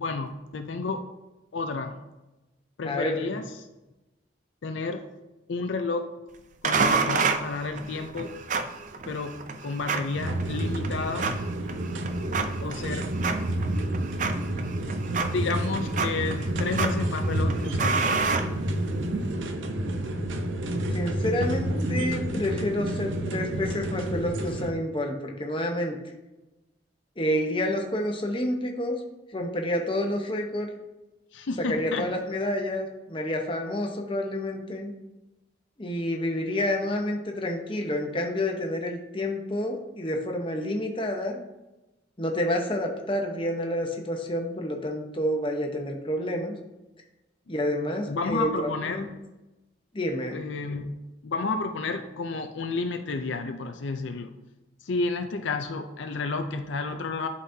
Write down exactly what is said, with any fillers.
Bueno, te tengo otra. ¿Preferirías tener un reloj para parar el tiempo, pero con batería limitada, o ser, digamos que tres veces más veloz que usar? Sinceramente, prefiero ser tres veces más veloz que Usain Bolt, porque nuevamente eh, iría a los Juegos Olímpicos, rompería todos los récords, sacaría todas las medallas, me haría famoso probablemente y viviría nuevamente tranquilo. En cambio de tener el tiempo y de forma limitada, no te vas a adaptar bien a la situación, por lo tanto vaya a tener problemas. Y además... Vamos eh, a proponer... Dime. Eh, vamos a proponer como un límite diario, por así decirlo. Si en este caso el reloj que está del otro lado